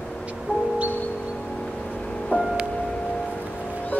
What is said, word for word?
(no speech)